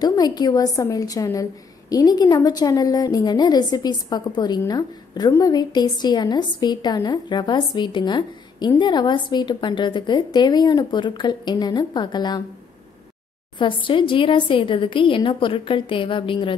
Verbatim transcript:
to my Q R சமையல் channel. இன்னைக்கு நம்ம சேனல்ல நீங்க என்ன ரெசிபீஸ் பார்க்க போறீங்கன்னா ரொம்பவே டேஸ்டியான ஸ்வீட்டான ரவா ஸ்வீட்டுங்க. இந்த ரவா ஸ்வீட் பண்றதுக்கு தேவையான பொருட்கள் என்னன்னு பார்க்கலாம். ஃபர்ஸ்ட் ஜீரா செய்யறதுக்கு என்ன பொருட்கள் தேவை அப்படிங்கறது